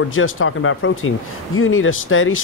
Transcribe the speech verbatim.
We're just talking about protein. You need a steady